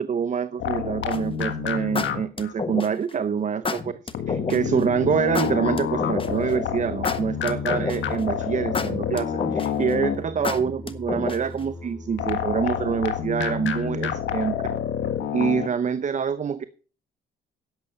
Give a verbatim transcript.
tuvo un maestro similar también pues en, en, en secundaria, que había un maestro pues que su rango era literalmente pues para estar en la universidad, no, no es para estar en, en bachilleres, en clases, y él trataba a uno pues, de una manera como si, si, si fuéramos de la universidad, era muy exigente y realmente era algo como que